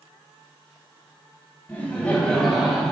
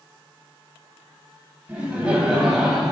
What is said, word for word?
(no speech)